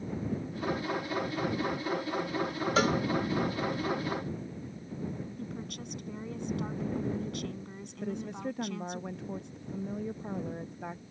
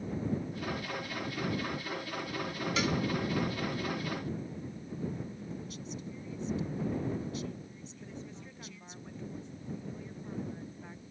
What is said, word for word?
He purchased various dark, gloomy chambers. But as Mister Dunbar went towards the familiar parlor at the back